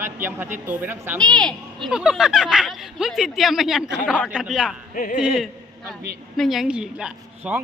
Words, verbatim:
เตรียมพัดตัวไปน้ำสามนี่อีกมือมึงสิเตรียมมายังกระดอกกันเดียวจีไม่ยังอีกละสอง